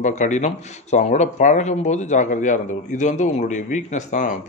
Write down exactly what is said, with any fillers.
ரொம்ப கடினம். ஸோ அவங்களோட பழகும்போது ஜாக்கிரதையாக இருந்தது. இது வந்து உங்களுடைய வீக்னஸ் தான்